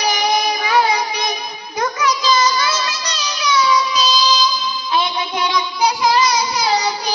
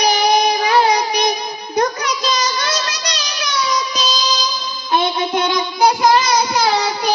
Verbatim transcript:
दुःखाच्या गळमध्ये जळते, ऐकत रक्त सळसळते.